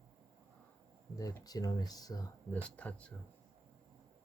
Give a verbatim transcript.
넵지노미스, 느스타즈